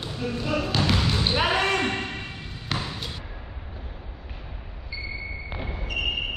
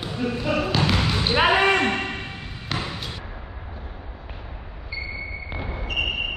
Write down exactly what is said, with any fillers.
Ilalim!